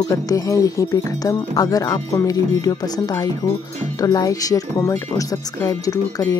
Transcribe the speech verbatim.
करते हैं यहीं पे ख़त्म। अगर आपको मेरी वीडियो पसंद आई हो तो लाइक शेयर कमेंट और सब्सक्राइब ज़रूर करिए।